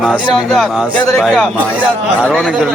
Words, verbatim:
মাছ, মাছ, মাছ, আরো অনেক